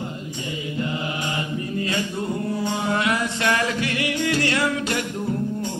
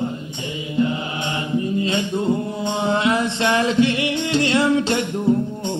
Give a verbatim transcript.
من يده سالكين يمتدون